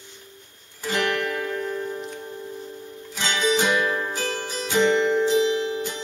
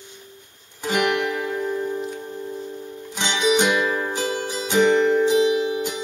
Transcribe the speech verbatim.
(no speech)